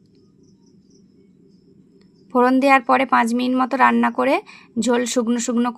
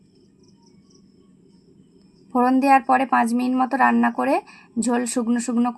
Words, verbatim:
ফোড়ন দেওয়ার পরে পাঁচ মিনিট মতো রান্না করে ঝোল শুকনো শুকনো